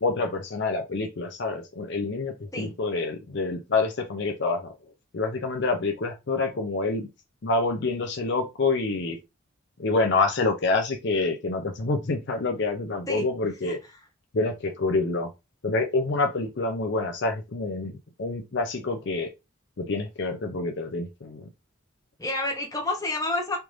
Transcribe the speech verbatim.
otra persona de la película, ¿sabes? El niño que es Sí, hijo del, del padre de este familia que trabaja. Y básicamente la película explora como él va volviéndose loco y, y bueno, hace lo que hace, que, que no te hacemos pensar lo que hace sí, tampoco porque tienes que descubrirlo. Pero es una película muy buena, ¿sabes? Es como un, un clásico que lo tienes que verte porque te lo tienes que ver. y a ver, ¿y cómo se llamaba esa